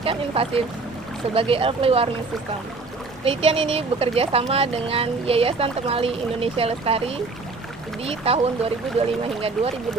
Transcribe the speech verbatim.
kan invasif sebagai early warning system. Penelitian ini bekerja sama dengan Yayasan Temali Indonesia Lestari di tahun dua ribu dua puluh lima hingga dua ribu dua puluh